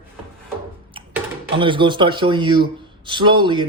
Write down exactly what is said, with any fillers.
I'm just going to start showing you slowly